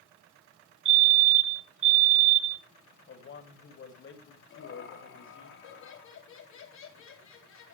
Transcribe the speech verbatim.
of one who was lately cured of a disease.